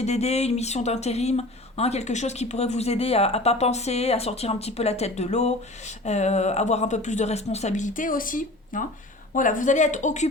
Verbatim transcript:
C D D, une mission d'intérim, hein, quelque chose qui pourrait vous aider à ne pas penser, à sortir un petit peu la tête de l'eau, euh, avoir un peu plus de responsabilité aussi. Hein. Voilà, vous allez être occupé